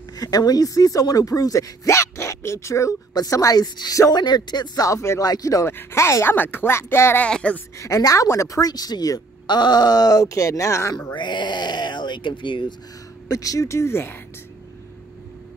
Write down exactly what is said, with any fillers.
And when you see someone who proves it, that can't be true, but somebody's showing their tits off and like, you know, hey, I'm going to clap that ass. And now I want to preach to you. Okay, now I'm really confused. But you do that.